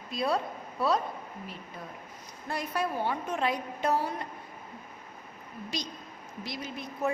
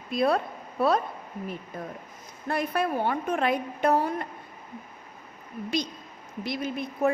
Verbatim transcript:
ampere per meter. Now if I want to write down B, B will be equal